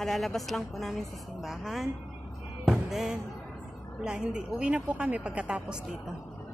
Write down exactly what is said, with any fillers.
Lalabas lang po namin sa simbahan. And then, wala, hindi. Uwi na po kami pagkatapos dito.